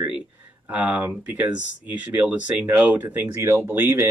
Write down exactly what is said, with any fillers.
um, because you should be able to say no to things you don't believe in.